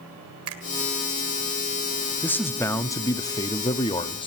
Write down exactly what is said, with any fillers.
This is bound to be the fate of every artist.